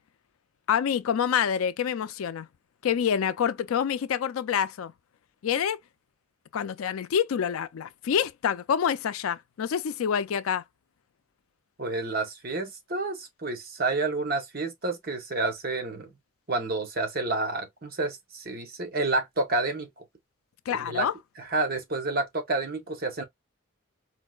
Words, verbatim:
A mí, como madre, ¿qué me emociona? Que viene a corto, que vos me dijiste a corto plazo. Viene cuando te dan el título, la, la fiesta, ¿cómo es allá? No sé si es igual que acá. Pues las fiestas, pues hay algunas fiestas que se hacen cuando se hace la, ¿cómo se, se dice? El acto académico. El ac- Claro. ajá, después del acto académico se hacen